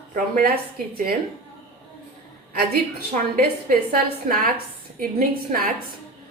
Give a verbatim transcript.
from Mira's Kitchen. As it Sunday special snacks, evening snacks.